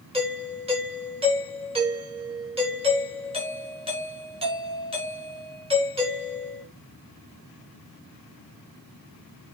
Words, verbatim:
(no speech)